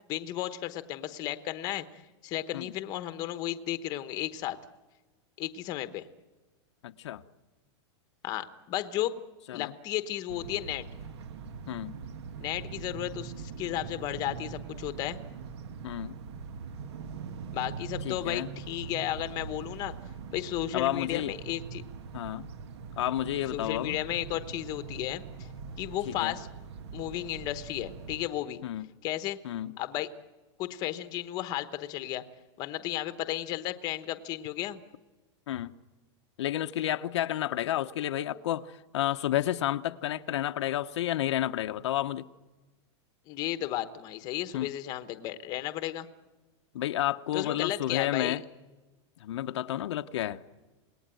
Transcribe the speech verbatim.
Binge watch कर सकते हैं, बस सिलेक्ट करना है, सिलेक्ट करनी है फिल्म और हम दोनों वही देख रहे होंगे एक साथ एक ही समय पे। अच्छा हाँ, बस जो लगती है चीज वो होती है नेट। हम्म नेट की जरूरत उसके हिसाब से बढ़ जाती है, सब कुछ होता है। हम्म बाकी सब तो भाई ठीक है। अगर मैं बोलूँ ना भाई सोशल मीडिया में एक चीज, हाँ आप मुझे ये बताओ, सोशल मीडिया में एक और चीज होती है कि वो फास्ट मूविंग इंडस्ट्री है, ठीक है। वो भी कैसे, अब भाई कुछ फैशन चेंज हुआ हाल पता चल गया, वरना तो यहाँ पे पता ही नहीं चलता ट्रेंड कब चेंज हो गया। हम्म लेकिन उसके लिए आपको क्या करना पड़ेगा? उसके लिए भाई आपको आ, सुबह से शाम तक कनेक्ट रहना पड़ेगा उससे या नहीं रहना पड़ेगा? बताओ आप मुझे। ये तो बात तुम्हारी सही है, सुबह से शाम तक रहना पड़ेगा भाई आपको। तो मतलब सुबह में मैं बताता हूँ ना गलत क्या है।